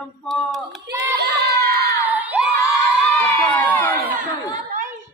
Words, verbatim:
po.